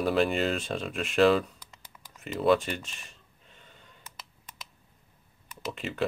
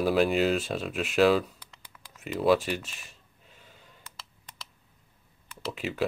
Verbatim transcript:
the menus as I've just showed for your wattage, or keep going.